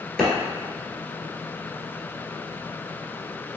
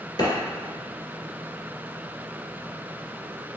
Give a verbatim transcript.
(no speech)